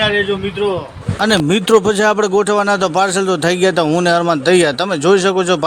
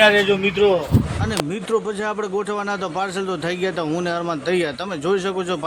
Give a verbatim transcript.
જો મિત્રો અને મિત્રો પછી આપણે ગોઠવવાના તો પાર્સલ તો થઈ ગયા હતા. હું ને અરમાન તૈયાર. તમે જોઈ શકો છો